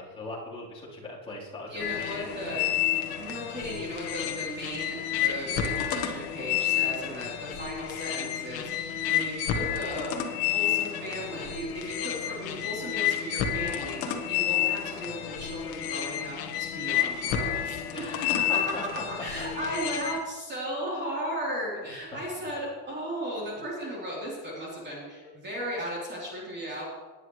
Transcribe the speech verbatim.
The, the world will be such a better place if that was. You know what the, no kidding, you know what the, the main, the, the page says in the, the final sentence is, when you cook a wholesome family, you, if you cook for wholesome meals for your family, you won't have to deal with the children growing up to be on drugs. I laughed so hard. I said, oh, the person who wrote this book must have been very out of touch with reality.